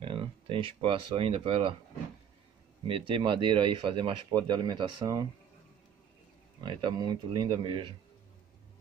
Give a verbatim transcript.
Vendo? Tem espaço ainda para ela meter madeira aí, fazer mais pote de alimentação. Mas tá muito linda mesmo.